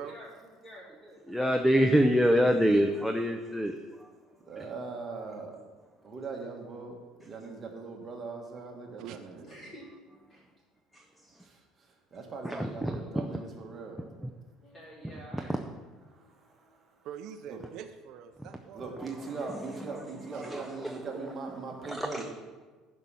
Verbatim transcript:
Y'all niggas, yo, y'all niggas funny as shit. Uh, who that young boy? Y'all niggas got the little brother outside. Look at that nigga. That's probably why y'all niggas dumb niggas for real. Yeah, yeah. Bro, you think bitch for real? Look, B T R, B T R, B T R. Y'all niggas got me my my pink.